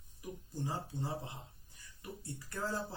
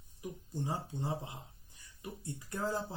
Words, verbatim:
तो पुन्हा पुन्हा पहा. तो इतक्या वेळा